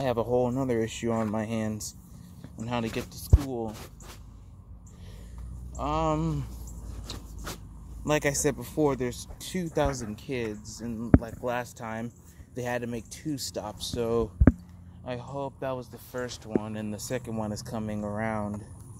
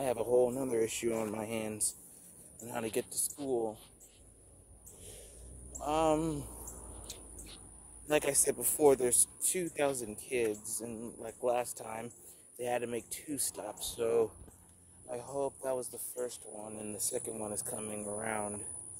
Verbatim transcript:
I have a whole another issue on my hands on how to get to school. Um, like I said before, there's two thousand kids, and like last time, they had to make two stops, so I hope that was the first one, and the second one is coming around.